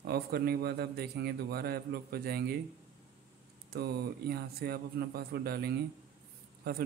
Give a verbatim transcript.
Of करने के बाद आप देखेंगे दोबारा ऐप लॉक पर जाएंगे तो यहाँ से आप अपना पासवर्ड डालेंगे। पासवर्ड